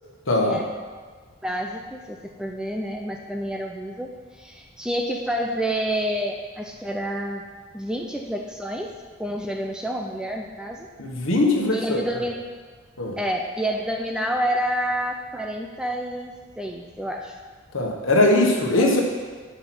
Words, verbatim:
Tá. Básico, se você for ver, né? Mas pra mim era horrível. Tinha que fazer, acho que era vinte flexões com o joelho no chão, a mulher, no caso. vinte flexões? E abdominal, hum. é, e abdominal era quarenta e seis, eu acho. Tá, era isso? Esse,